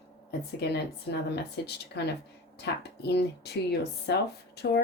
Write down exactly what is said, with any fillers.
It's again, it's another message to kind of tap into yourself, Taurus.